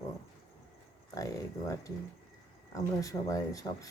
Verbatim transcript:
তাই এই দোয়াটি আমরা সবাই সব